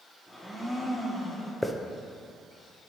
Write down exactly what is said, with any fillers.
(no speech)